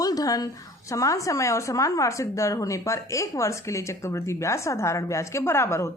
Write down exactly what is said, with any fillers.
मूलधन समान समय और समान वार्षिक दर होने पर एक वर्ष के लिए चक्रवृद्धि ब्याज साधारण ब्याज के बराबर होता है।